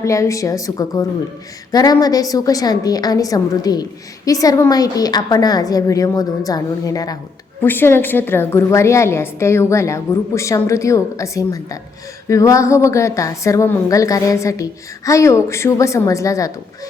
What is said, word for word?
आपले आयुष्य सुखकर होईल, घरामध्ये सुख, शांती आणि समृद्धी येईल. ही सर्व माहिती आपण आज या व्हिडिओमधून जाणून घेणार आहोत. पुष्य नक्षत्र गुरुवारी आल्यास त्या योगाला गुरुपुष्यामृत योग असे म्हणतात. विवाह वगळता सर्व मंगल कार्यांसाठी हा योग शुभ समजला जातो.